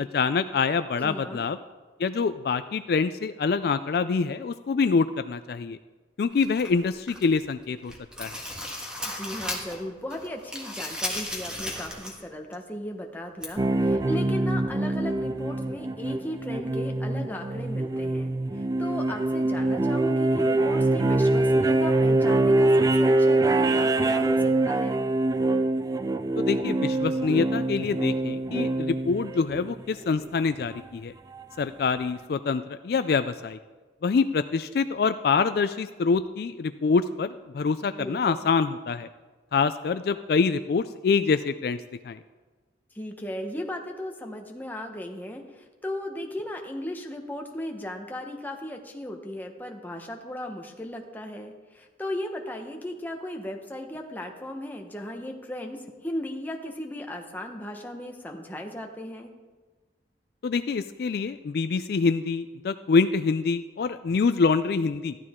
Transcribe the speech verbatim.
अचानक आया बड़ा जी। बदलाव या जो बाकी ट्रेंड से अलग आंकड़ा भी है उसको भी नोट करना चाहिए, क्योंकि वह इंडस्ट्री के लिए संकेत हो सकता है। जी हाँ, ज़रूर। बहुत ही अच्छी जानकारी दी आपने, काफ़ी सरलता से ये बता दिया। लेकिन ना अलग-अलग रिपोर्ट्स में एक ही ट्रेंड के अलग आंकड़े मिलते हैं। तो आपसे जानना चाहूँगी कि रिपोर्ट्स की विश्वसनीयता पहचानने का सबसे अच्छा तरीका क्या हो सकता है? तो देखिए, विश्वसनीयता के लिए देखें कि रिपोर्ट जो है वो किस संस्था ने जारी की है, सरकारी, स्वतंत्र या व्यावसायिक। वहीं प्रतिष्ठित और पारदर्शी स्रोत की रिपोर्ट्स पर भरोसा करना आसान होता है, खासकर जब कई रिपोर्ट्स एक जैसे ट्रेंड्स दिखाएं। ठीक है, ये बातें तो समझ में आ गई हैं। तो देखिए ना, इंग्लिश रिपोर्ट्स में जानकारी काफ़ी अच्छी होती है, पर भाषा थोड़ा मुश्किल लगता है। तो ये बताइए कि क्या कोई वेबसाइट या प्लेटफ़ॉर्म है, जहाँ ये ट्रेंड्स हिंदी या किसी भी आसान भाषा में समझाए जाते हैं? तो देखिए, इसके लिए BBC Hindi, the Quint Hindi और न्यूज़ लॉन्ड्री हिंदी